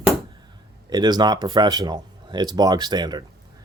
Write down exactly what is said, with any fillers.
It is not professional. It's bog standard.